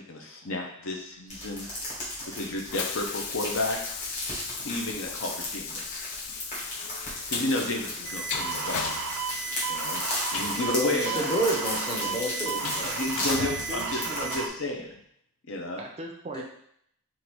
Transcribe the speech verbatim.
going to snap this season because you're desperate for a quarterback, who are you making that call for Jameis? Because you know Jameis is going to swing the ball. You can give it away. The door is going to swing the ball too. I'm just, I'm just saying, you know. At this point,